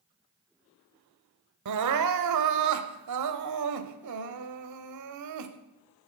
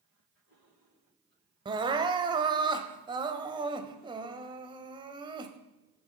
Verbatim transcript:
(no speech)